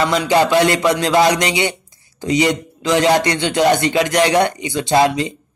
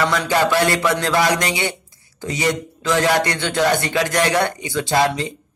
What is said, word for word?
मन का पहले पद में भाग देंगे तो ये दो हजार तीन सौ चौरासी कट जाएगा, एक सौ छियानवे